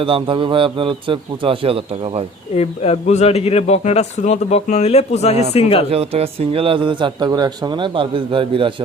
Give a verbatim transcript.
দাম থাকবে ভাই আপনার হচ্ছে পঁচাশি হাজার টাকা ভাই। এই গুজরাটি গিরের বকনাটা শুধুমাত্র বকনা নিলে পঁচাশি সিঙ্গেল, পঁচাশি হাজার টাকা সিঙ্গেল, আর যদি চারটা করে একসঙ্গে নেয় পার পিস ভাই বিরাশি।